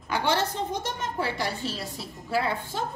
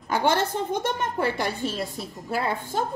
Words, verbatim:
Agora eu só vou dar uma cortadinha assim com o garfo, só